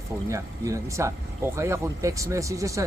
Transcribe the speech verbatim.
phone niya. Yun ang isa. O kaya kung text messages siya,